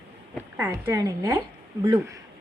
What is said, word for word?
പാറ്റേണിലെ blue